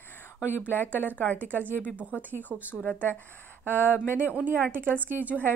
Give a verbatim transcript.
और ये black colour का आर्टिकल ये भी बहुत ही खूबसूरत है। आ, मैंने उन्हीं आर्टिकल्स की जो है